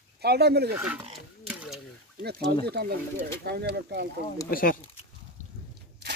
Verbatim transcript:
ফালটা মেরে গেছে আমি থাল দিয়ে টানলাম কারণে আবার টান করব